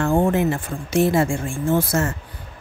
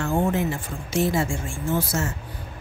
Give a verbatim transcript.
ahora en la frontera de Reynosa